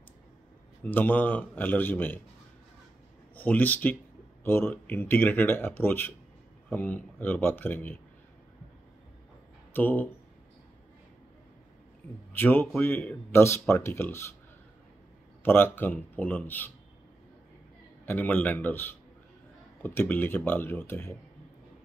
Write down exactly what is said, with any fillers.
दमा एलर्जी में होलिस्टिक और इंटीग्रेटेड अप्रोच हम अगर बात करेंगे तो जो कोई डस्ट पार्टिकल्स, परागकण, पोलन्स, एनिमल डैंडर्स, कुत्ते बिल्ली के बाल जो होते हैं,